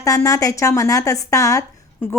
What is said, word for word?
जाताना त्याच्या मनात असतात